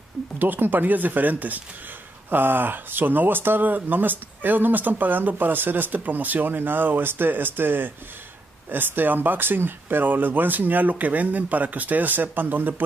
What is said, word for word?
dos compañías diferentes. Uh, so no voy a estar, no me, ellos no me están pagando para hacer este promoción ni nada, o este, este, este unboxing, pero les voy a enseñar lo que venden para que ustedes sepan dónde pueden